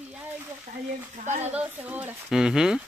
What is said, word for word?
Ya, ya está bien. Para doce horas. Uh-huh.